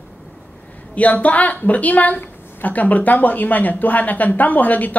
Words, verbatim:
Yang taat, beriman, akan bertambah imannya. Tuhan akan tambah lagi